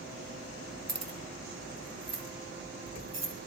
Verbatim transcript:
(no speech)